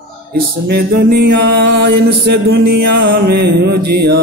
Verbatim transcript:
इसमें दुनिया इनसे दुनिया में उजिया।